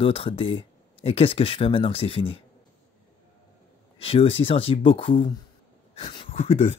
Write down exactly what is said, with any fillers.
d'autres dés. Et qu'est-ce que je fais maintenant que c'est fini? J'ai aussi senti beaucoup, beaucoup de